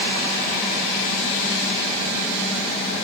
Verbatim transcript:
(no speech)